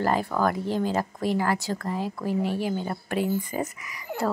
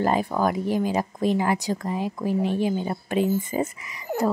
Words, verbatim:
Life. और ये मेरा क्वीन आ चुका है, क्वीन नहीं, ये मेरा प्रिंसेस। तो